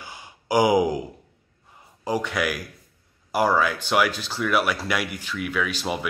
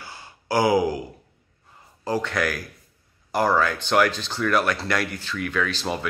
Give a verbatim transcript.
Oh, okay. All right. So I just cleared out like ninety-three very small videos.